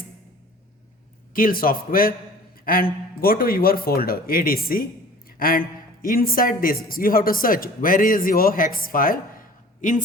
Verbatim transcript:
kill software and go to your folder A D C, and inside this you have to search where is your hex file.